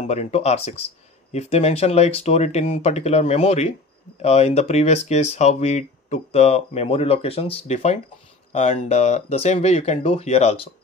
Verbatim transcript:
number into R six. If they mention like store it in particular memory, uh, in the previous case how we took the memory locations defined, and uh, the same way you can do here also.